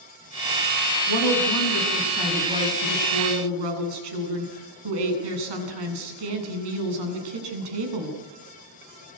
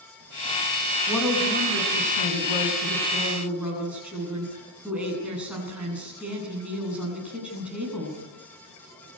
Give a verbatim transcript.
What a wonderful sight it was for the poor little Ruggles children, who ate their sometimes scanty meals on the kitchen table.